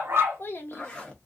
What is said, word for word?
Hola, mira.